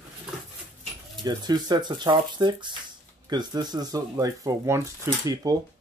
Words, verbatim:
You get two sets of chopsticks, because this is like for one to two people.